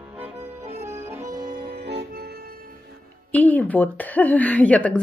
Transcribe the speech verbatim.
И вот я так